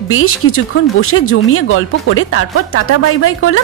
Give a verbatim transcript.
বেশ কিছুক্ষণ বসে জমিয়ে গল্প করে তারপর টাটা বাই বাই করলাম।